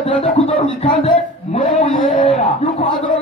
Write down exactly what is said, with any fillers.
Direct kudoro ikande mwe yera yuko adoro